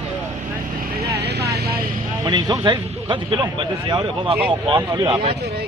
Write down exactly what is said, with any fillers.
มันนี่สงสัยเขาจะไปลงปัตตาเสียวเดี๋ยวเพราะว่าเขาออกของเอาเรือไป